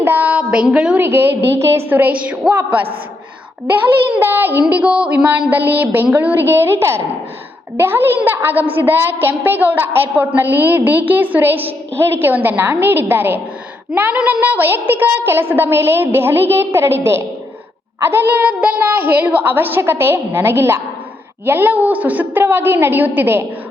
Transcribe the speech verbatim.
ಬೆಂಗಳೂರಿಗೆ ಡಿಕೆ ಸುರೇಶ್ ವಾಪಸ್. ದೆಹಲಿಯಿಂದ ಇಂಡಿಗೋ ವಿಮಾನದಲ್ಲಿ ಬೆಂಗಳೂರಿಗೆ ರಿಟರ್ನ್. ದೆಹಲಿಯಿಂದ ಆಗಮಿಸಿದ ಕೆಂಪೇಗೌಡ ಏರ್ಪೋರ್ಟ್ನಲ್ಲಿ ಡಿಕೆ ಸುರೇಶ್ ಹೇಳಿಕೆಯೊಂದನ್ನು ನೀಡಿದ್ದಾರೆ. ನಾನು ನನ್ನ ವೈಯಕ್ತಿಕ ಕೆಲಸದ ಮೇಲೆ ದೆಹಲಿಗೆ ತೆರಳಿದ್ದೆ. ಅದೆಲ್ಲದನ್ನ ಹೇಳುವ ಅವಶ್ಯಕತೆ ನನಗಿಲ್ಲ. ಎಲ್ಲವೂ ಸುಸೂತ್ರವಾಗಿ ನಡೆಯುತ್ತಿದೆ.